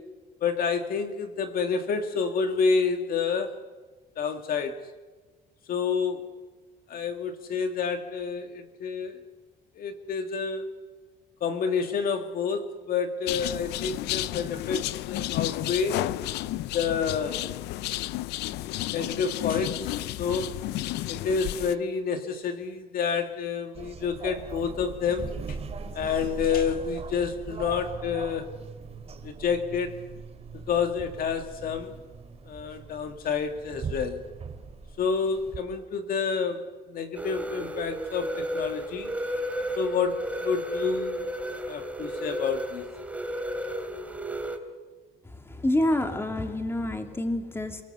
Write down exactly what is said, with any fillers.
but I think the benefits overweigh the downsides. So I would say that uh, it uh, it is a combination of both, but uh, I think the benefits outweigh the negative points. So it is very necessary that uh, we look at both of them and uh, we just do not uh, reject it because it has some uh, downsides as well. So, coming to the negative impacts of technology, so what would you have to say about this? Yeah, uh, you know, I think just